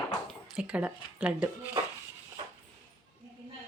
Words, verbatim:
ఇక్కడ లడ్డు